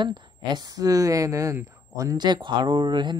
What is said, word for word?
에스에는 언제 괄호를 했